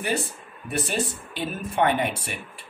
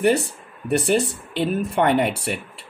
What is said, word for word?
this? This is infinite set.